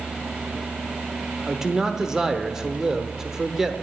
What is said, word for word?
I do not desire to live to forget